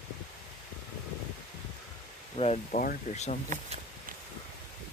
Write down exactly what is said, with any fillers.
red bark or something.